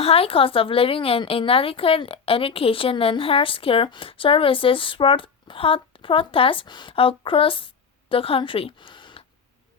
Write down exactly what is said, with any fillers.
high cost of living and inadequate education and healthcare services spurred protests across the country.